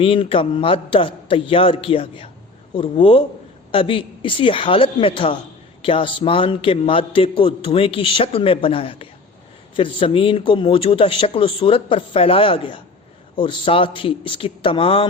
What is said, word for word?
mean का मादा तैयार किया गया और वो अभी इसी हालत में था कि आसमान के मादे को धुएं की शक्ल में बनाया गया, फिर ज़मीन को मौजूदा शक्ल और सूरत पर फैलाया गया और साथ ही इसकी तमाम